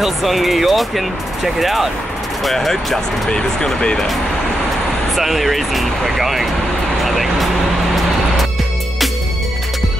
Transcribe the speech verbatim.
Hillsong, New York, and check it out. Well, I hope Justin Bieber's gonna be there. It's the only reason we're going, I think.